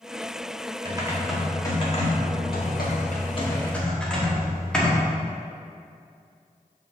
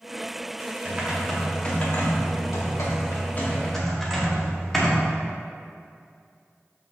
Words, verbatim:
(no speech)